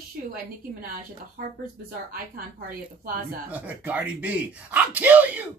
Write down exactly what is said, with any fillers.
shoe at Nicki Minaj at the Harper's Bazaar Icon Party at the Plaza. Cardi B, I'll kill you!